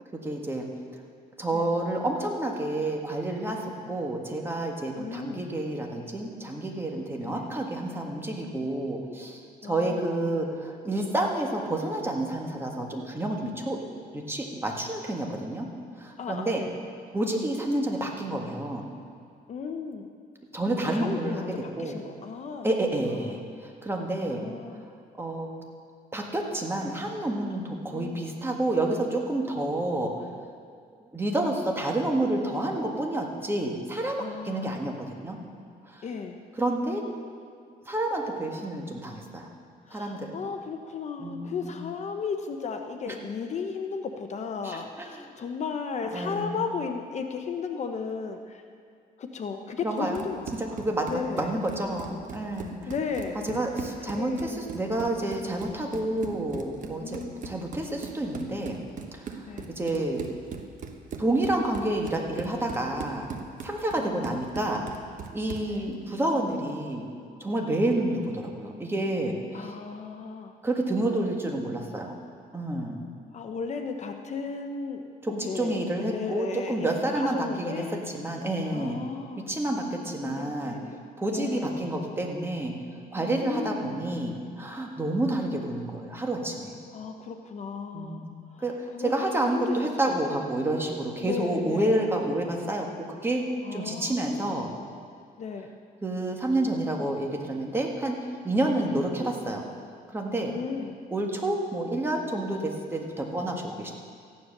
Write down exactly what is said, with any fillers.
그게 이제 저를 엄청나게 관리를 해 왔었고 제가 이제 뭐 단기 음. 계획이라든지 장기 계획은 되게 명확하게 항상 움직이고 저의 그 일상에서 벗어나지 않는 삶을 살아서 좀 균형을 좀 유초 유치 맞추는 편이었거든요. 아아. 그런데 보직이 삼 년 전에 바뀐 거예요. 음. 전혀 다른 업무를 하게 계획이 바뀌신 거 됐고 아. 예예예. 그런데 어 바뀌었지만 하는 업무는 도 거의 비슷하고 여기서 쪼끔 더 리더로서 다른 업무를 더 하는 것뿐이었지 사람은 바뀌는 게 아니었거든요. 예. 그런데 사람한테 배신을 좀 당했어요, 사람들은. 아 그렇구나. 그 음. 사람이 진짜 이게 일이 힘든 것보다 정말 예. 사람하고 이 이렇게 힘든 거는 그쵸. 그게 더 힘든 그런가요? 것 진짜 그게 맞는 네. 맞는 거죠? 예. 아 네. 제가 잘못했을 수 내가 이제 잘못하고 뭐 제 잘못했을 수도 있는데 네. 이제 동일한 관계의 일하 일을 하다가 상사가 되고 나니까 이 부서원들이 정말 매일 눈여보더라고요. 이게 아. 그렇게 등을 돌릴 줄은 몰랐어요. 음. 아 원래는 같은 족 직종의 일을 이제 했고 쪼끔 네네 몇 일을 살만 바뀌긴 하셨는데 했었지만 예 아. 위치만 바뀌었지만 보직이 바뀐 거기 때문에 관리를 하다 보니 너무 다르게 보이는 거예요, 하루아침에. 아 그렇구나. 음. 그 제가 하지 어 않은 근데 것도 했다고 하고 이런 식으로 계속 네. 오해가 오해가 쌓였고 그게 좀 아. 지치면서 네. 그 삼 년 전이라고 얘기 드렸는데 한 이 년을 노력해 봤어요. 그런데 음. 올 초 뭐 일 년 정도 됐을 때부터 번아웃이 오기 시작